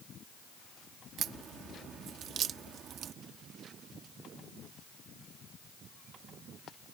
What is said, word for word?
(no speech)